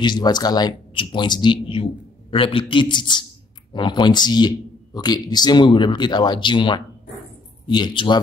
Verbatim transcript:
use the vertical line to point D, you replicate it on point C here. Okay, the same way we replicate our G one here to have